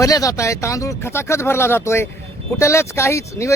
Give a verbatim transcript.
भरले जात आहे, तांदूळ खचाखच भरला जातोय, कुठल्याच काहीच निवेदन